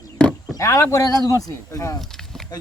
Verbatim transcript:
আলাপ করে দাদু মারছে হ্যাঁ